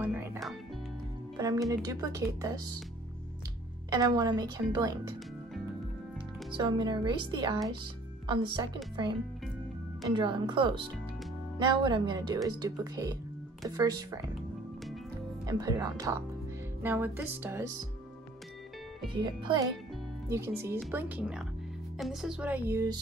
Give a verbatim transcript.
one right now. But I'm gonna duplicate this, and I wanna make him blink. So I'm gonna erase the eyes on the second frame and draw them closed. Now what I'm gonna do is duplicate the first frame and put it on top. Now what this does, if you hit play, you can see he's blinking now. And this is what I use